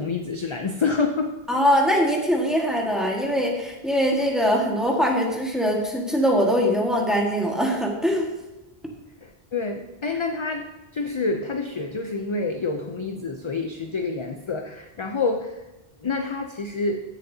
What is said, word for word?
一直是蓝色。哦，那你挺厉害的啊，因为因为这个很多化学知识，真真的我都已经忘干净了。对，哎，那它就是它的血就是因为有铜离子，所以是这个颜色。然后，那它其实